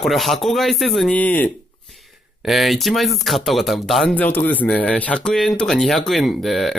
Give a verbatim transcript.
これを箱買いせずに、えー、いちまいずつ買った方が多分断然お得ですね。ひゃくえんとかにひゃくえんで、